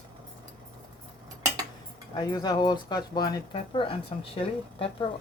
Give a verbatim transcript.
I use a whole Scotch bonnet pepper and some chili pepper